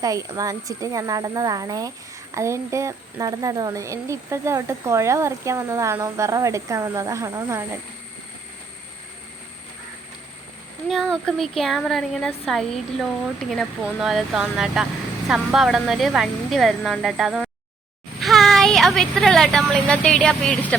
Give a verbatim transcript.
കൈ വാങ്ങിച്ചിട്ട് ഞാൻ നടന്നതാണേ. അതുകൊണ്ട് നടന്നത് തോന്നി എൻ്റെ ഇപ്പോഴത്തെ തൊട്ട് കുഴ പറിക്കാൻ വന്നതാണോ വിറവെടുക്കാൻ വന്നതാണോ എന്നാണ്. ഞാൻ നോക്കുമ്പോൾ ഈ ക്യാമറ ഇങ്ങനെ സൈഡിലോട്ട് ഇങ്ങനെ പോകുന്ന പോലെ തോന്നട്ടോ. സംഭവം അവിടെ നിന്നൊരു വണ്ടി വരുന്നുണ്ട് കേട്ടോ. അതുകൊണ്ട് ഹായ്, അപ്പോൾ ഇത്രയുള്ള കേട്ടോ നമ്മൾ ഇന്നത്തെ വീഡിയോ. അപ്പോൾ ഇഷ്ടപ്പെട്ടു